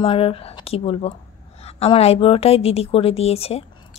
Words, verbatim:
আমার কি বলবো, আমার আইব্রোটাই দিদি করে দিয়েছে।